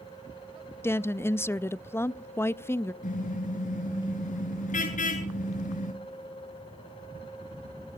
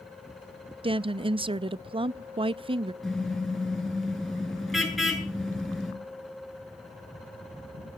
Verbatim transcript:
Denton inserted a plump white finger.